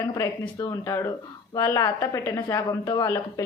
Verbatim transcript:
ప్రయత్నిస్తూ ఉంటాడు. వాళ్ళ అత్త పెట్టిన శాపంతో వాళ్ళకు